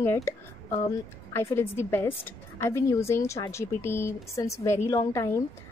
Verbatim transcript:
it. um, I feel it's the best. I've been using ChatGPT since very long time.